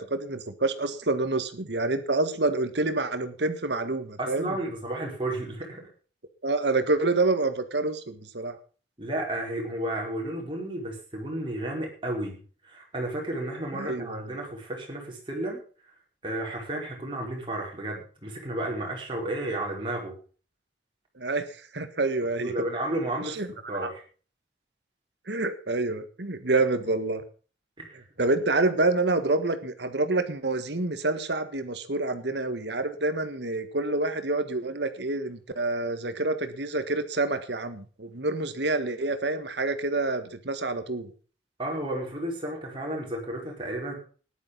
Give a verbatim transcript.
اعتقادي إن الخفاش أصلًا لونه أسود، يعني أنت أصلًا قُلت لي معلومتين في معلومة فاهم؟ أصلًا! صباح الفل. آه، أنا كل ده بابقى مفكّره أسود بصراحة. لأ، هي هو هو لونه بُني بس بُني غامق أوي. أنا فاكر إن إحنا مرّة كان أيوه. عندنا خفاش هنا في السلِّم، آآ حرفيًا إحنا كنا عاملين فرح بجد، مسكنا بقى المقشّة وإيه على دماغه. أي أيوه، كنا أيوه. بنعامله معاملة الستّار. أيوه، جامد والله. طَب أنت عارف بقى إن أنا هاضرب لك م هاضرب لك موازين مثال شعبي مشهور عندنا أوي، عارف دايمًا كل واحد يقعد يقول لك إيه، أنت ذاكرتك دي ذاكرة سمك يا عم، وبنرمز ليها اللي هي فاهم، حاجة كده بتتنسى على طول. آه، هو المفروض السمكة فعلًا ذاكرتها تقريبًا